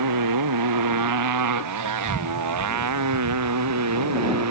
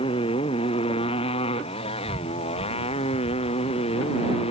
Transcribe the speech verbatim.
(no speech)